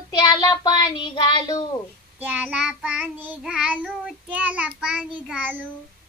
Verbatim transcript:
त्याला पाणी घालू, त्याला पाणी घालू, त्याला पाणी घालू.